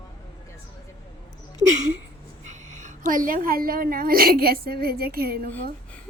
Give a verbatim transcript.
হলে ভালো, না হলে গ্যাসে ভেজে খেয়ে নেবো।